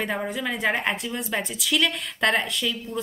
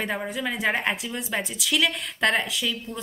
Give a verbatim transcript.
দেওয়া রয়েছে, মানে যারা অ্যাচিভার্স ব্যাচে ছিলে তারা সেই পুরো